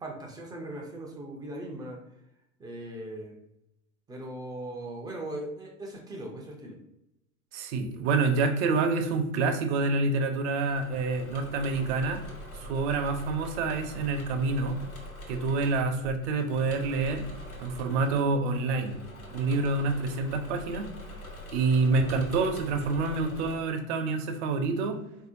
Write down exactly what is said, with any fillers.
fantasiosa en relación a su vida misma. Eh, pero bueno, eh, eso estilo, eso estilo. Sí, bueno, Jack Kerouac es un clásico de la literatura eh, norteamericana. Su obra más famosa es En el Camino, que tuve la suerte de poder leer en formato online. Un libro de unas trescientas páginas y me encantó, se transformó en mi autor estadounidense favorito